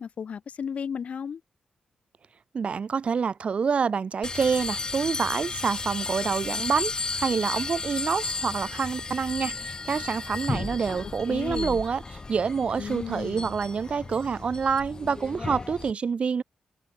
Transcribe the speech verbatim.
mà phù hợp với sinh viên mình không? Bạn có thể là thử ờ, bàn chải tre nè, túi vải, xà phòng gội đầu dạng bánh hay là ống hút inox hoặc là khăn đa năng nha. Các sản phẩm này nó đều phổ biến lắm OK. luôn á, dễ mua ở siêu thị hoặc là những cái cửa hàng online và cũng hợp túi tiền sinh viên nữa.